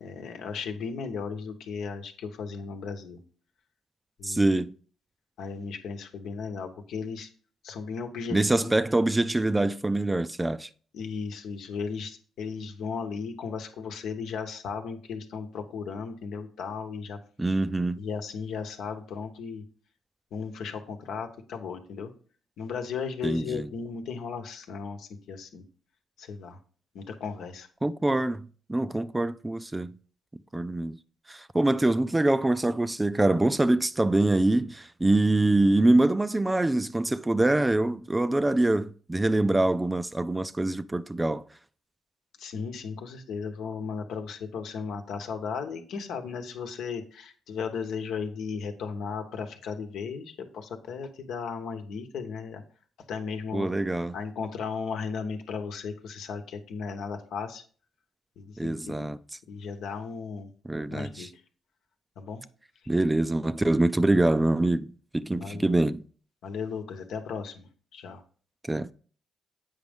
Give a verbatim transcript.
Eh, eu achei bem melhores do que as que eu fazia no Brasil. E Sim. aí a minha experiência foi bem legal, porque eles são bem Nesse objetivos. aspecto, a objetividade foi melhor, você acha? Isso, isso. Eles eles vão ali, conversam com você, eles já sabem o que eles estão procurando, entendeu, e tal, e já Uhum. e assim, já sabe, pronto, e vamos fechar o contrato e acabou, entendeu. No Brasil, às vezes, eh, Entendi. tem muita enrolação, assim, que assim, sei lá, muita conversa. Concordo. Não, concordo com você. Concordo mesmo. Ô, Matheus, muito legal conversar com você, cara. Bom saber que você está bem aí. E, e me manda umas imagens, quando você puder. Eu, eu adoraria de relembrar algumas, algumas coisas de Portugal. Sim, sim, com certeza. Vou mandar para você, para você matar a saudade e quem sabe, né, se você tiver o desejo aí de retornar para ficar de vez, eu posso até te dar umas dicas, né, até Pô, mesmo legal. a encontrar um arrendamento para você, que você sabe que aqui não é nada fácil, e Exato. e já dá um umas Verdade. dicas, tá bom? Beleza, Matheus. Muito obrigado, meu amigo. Fique, fique Valeu. bem. Valeu, Lucas. Até a próxima. Tchau. Até.